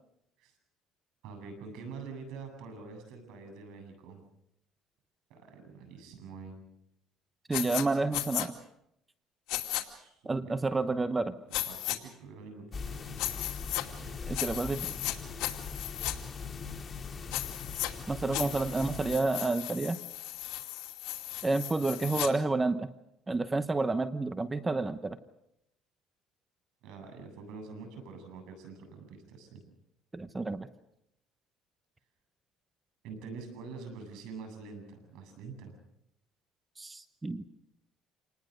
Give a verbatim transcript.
A ver, ¿con quién más limita por el oeste el país de México? Ay, malísimo, eh. Sí, ya de mares no sé nada. Ha- Hace rato que claro. Pacífico, el único que sé. Y si era Pacífico. No sé cómo se la tenemos salida al Caribe. En fútbol, ¿qué jugador es el volante? El defensa, guardameta, centrocampista, delantero. Ah, y el fútbol no sé mucho, pero supongo que el centrocampista, sí. Sí, centrocampista. En tenis, ¿cuál es la superficie más lenta? ¿Más lenta? Sí.